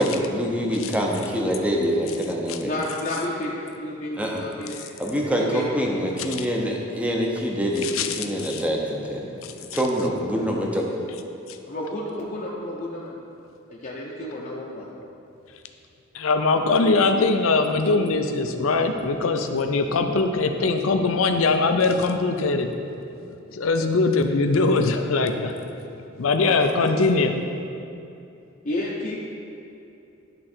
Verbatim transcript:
we we can't kill a day like that. Now, now we we a week I coping a Indian energy daily in a dead. Some no good no matter. Marconi, I think uh, Majumnis is right because when you complicate things, Kongomonjang are very complicated. So it's good if you do it like that. But yeah, continue.